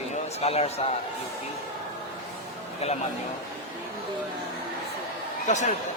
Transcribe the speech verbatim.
Yung scholar sa U P. Kalaman nyo. Ikaw, sir.